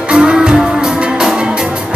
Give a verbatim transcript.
(no speech)